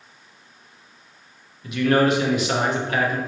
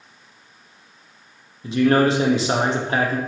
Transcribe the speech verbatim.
Did you notice any signs of packing